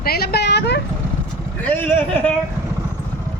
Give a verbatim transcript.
Tayo lang ba, Agor? Tayo lang.